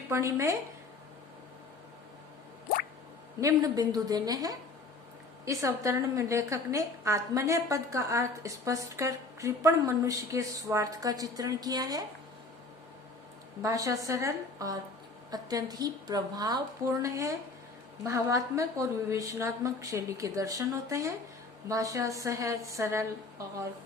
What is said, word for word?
टिप्पणी में निम्न बिंदु देने हैं। इस अवतरण में लेखक ने आत्मनेय पद का अर्थ स्पष्ट कर कृपण मनुष्य के स्वार्थ का चित्रण किया है। भाषा सरल और अत्यंत ही प्रभावपूर्ण है। भावात्मक और विवेचनात्मक शैली के दर्शन होते हैं। भाषा सहज, सरल और